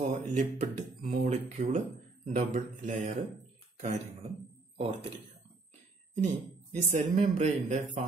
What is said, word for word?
Lipid molecule double layer കാര്യങ്ങളും ഓർത്തിരിക്കുക. ഇനി ഈ സെൽ മെംബ്രെയിന്റെ